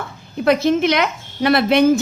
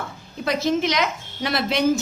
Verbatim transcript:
இப்போ ஹிந்தியில் நம்ம வெஞ்ச